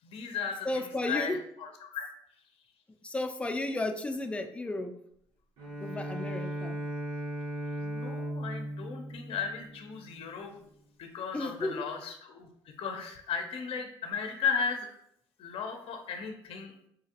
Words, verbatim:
These are the So things for I you, also so for you, you are choosing the Europe over America. No, I don't think I will choose Europe because of the laws too. Because I think like America has law for anything.